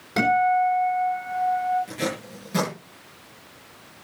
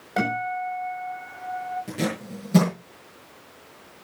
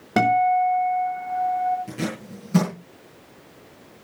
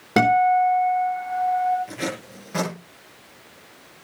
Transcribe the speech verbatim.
(no speech)